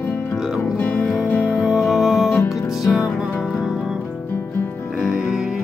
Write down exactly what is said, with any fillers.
(no speech)